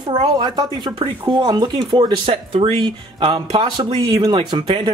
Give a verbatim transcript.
Overall, I thought these were pretty cool. I'm looking forward to set three, um, possibly even like some Phantom